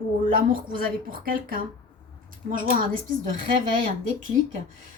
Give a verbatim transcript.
ou l'amour que vous avez pour quelqu'un. Moi, je vois un espèce de réveil, un déclic.